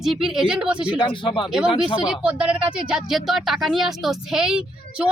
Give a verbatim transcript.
জিপির এজেন্ট বসেছিল এবং বিশ্বজিৎ পোদ্দারের কাছে যে টাকা নিয়ে আসতো সেই